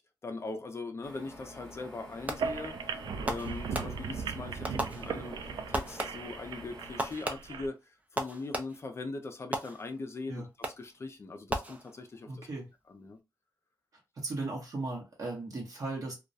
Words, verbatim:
Dann auch also, ne, wenn ich das halt selber einsehe, ähm, zum Beispiel dieses Mal, ich hätte in einem Text so einige klischeeartige Formulierungen verwendet, das habe ich dann eingesehen und Ja. das gestrichen. Also, das kommt tatsächlich auf das Okay. Feedback an, ja. Hattest du denn auch schon mal, ähm, den Fall, dass